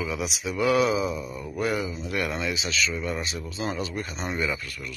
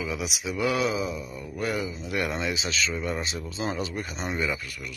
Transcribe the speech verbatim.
გადაცდება უკვე მე არანაირი საშიშროება არ არსებობს და მაგას უკვე ქათამი ვერაფერს ვერ